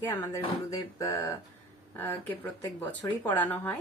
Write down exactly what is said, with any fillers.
আমাদের গুরুদেব কে প্রত্যেক বছরই পড়ানো হয়।